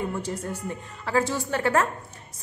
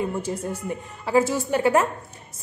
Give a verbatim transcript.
Remove చేసేస్తుంది. అక్కడ చూస్తున్నారు కదా.